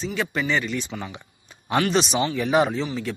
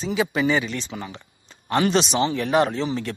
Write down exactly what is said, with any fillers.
சிங்கப்பெண்ணே release பண்ணாங்க. அந்த song எல்லாராலையும் மிக